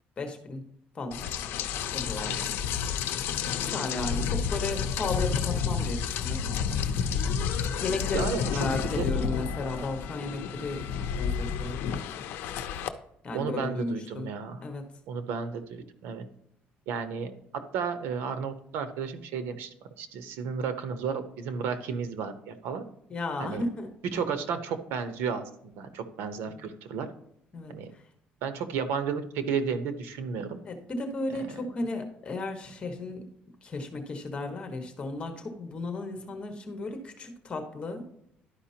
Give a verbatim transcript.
beş bin falan. Güzel yani. Çok böyle pahalıya kapatmam diye düşünüyorum. Yemekleri çok merak ediyorum mesela. Balkan yemekleri. Yani onu ben de duydum ya. Evet. Onu ben de duydum. Evet. Yani hatta e, Arnavutluk'ta arkadaşım şey demişti bana, işte sizin rakınız var, bizim rakimiz var diye falan. Ya. Yani birçok açıdan çok benziyor aslında. Yani çok benzer kültürler. Evet. Hani ben çok yabancılık çekileceğini de düşünmüyorum. Evet, bir de böyle ee, çok hani eğer şehrin keşmekeşi derler ya, işte ondan çok bunalan insanlar için böyle küçük tatlı